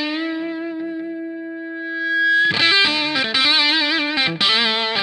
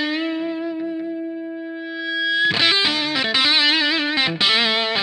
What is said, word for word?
(no speech)